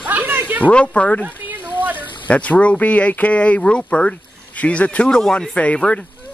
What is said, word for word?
Rupert. That's Ruby, a k a. Rupert. She's a two to one favored.